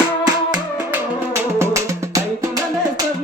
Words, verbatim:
(no speech)